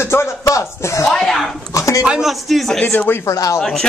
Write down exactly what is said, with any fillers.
the toilet first. I am. I, need I must use it. I need a wee for an hour. Okay.